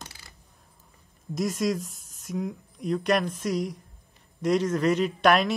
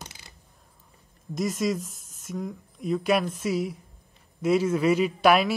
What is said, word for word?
This is, you can see there is a very tiny